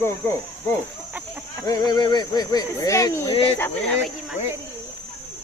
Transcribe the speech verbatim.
Go, go, go. Wait, wait, wait, wait, wait, wait, wait, wait, wait, wait.